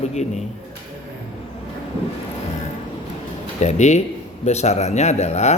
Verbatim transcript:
begini. Jadi besarannya adalah